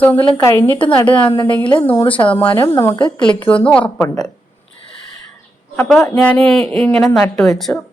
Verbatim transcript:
ദിവസമെങ്കിലും കഴിഞ്ഞിട്ട് നടുകയാണെന്നുണ്ടെങ്കിൽ നൂറ് ശതമാനവും നമുക്ക് കിളിക്കുമെന്ന് ഉറപ്പുണ്ട്. അപ്പോൾ ഞാൻ ഇങ്ങനെ നട്ടുവെച്ചു.